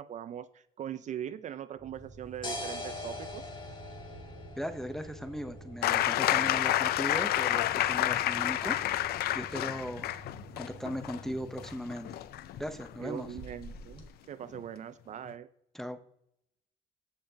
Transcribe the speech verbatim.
podamos coincidir y tener otra conversación de diferentes tópicos. Gracias, gracias amigo. Me encanté también hablar contigo, que y espero contactarme contigo próximamente. Gracias, nos vemos. Que pase buenas, bye. Chao.